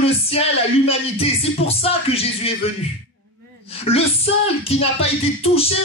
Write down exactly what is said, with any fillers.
le ciel à l'humanité. C'est pour ça que Jésus est venu. Le seul qui n'a pas été touché